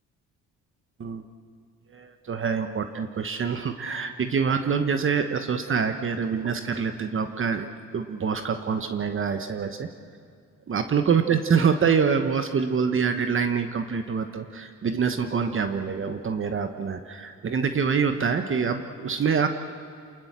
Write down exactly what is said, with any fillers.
हुँ, ये तो है इम्पोर्टेंट क्वेश्चन क्योंकि बहुत लोग जैसे सोचता है कि अरे बिज़नेस कर लेते, जॉब का बॉस का कौन सुनेगा ऐसे-वैसे। आप लोग को भी टेंशन होता ही होगा, बॉस कुछ बोल दिया, डेडलाइन नहीं कंप्लीट हुआ तो बिज़नेस में कौन क्या बोलेगा, वो तो मेरा अपना है। लेकिन देखिए वही होता है कि अब उसमें आप